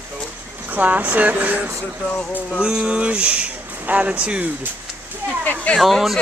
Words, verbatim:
Classic luge attitude. Owned